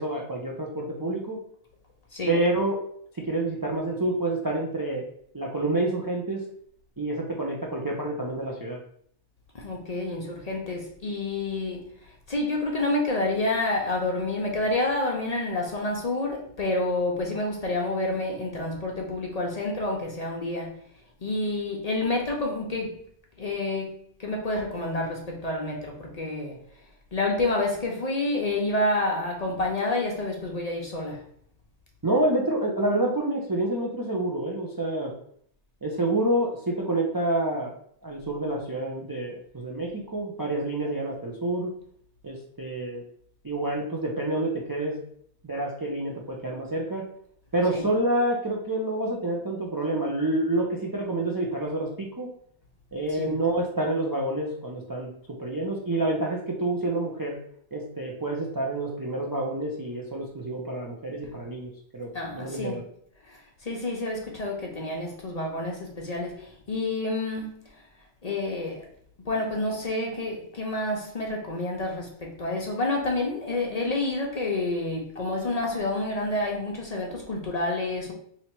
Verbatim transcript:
a cualquier transporte público, sí. Pero si quieres visitar más el sur, puedes estar entre la columna de Insurgentes y esa te conecta a cualquier parte también de la ciudad. Ok, Insurgentes. Y sí, yo creo que no me quedaría a dormir, me quedaría a dormir en la zona sur, pero pues sí me gustaría moverme en transporte público al centro, aunque sea un día. Y el metro, ¿qué, eh, ¿qué me puedes recomendar respecto al metro? Porque la última vez que fui eh, iba acompañada y esta vez pues voy a ir sola. No, el metro, la verdad por mi experiencia el metro es seguro, ¿eh? O sea, es seguro, sí te conecta al sur de la ciudad de, pues, de México, varias líneas llegan hasta el sur, este, igual pues depende de dónde te quedes, verás qué línea te puede quedar más cerca, pero sí. Sola creo que no vas a tener tanto problema. Lo que sí te recomiendo es evitar las horas pico, eh, sí. No estar en los vagones cuando están súper llenos, y la ventaja es que tú siendo mujer, Este, puedes estar en los primeros vagones y es solo exclusivo para mujeres y para niños, creo. Ah, sí. sí, sí, sí, he escuchado que tenían estos vagones especiales. Y, eh, bueno, pues no sé qué, qué más me recomiendas respecto a eso. Bueno, también eh, he leído que como es una ciudad muy grande hay muchos eventos culturales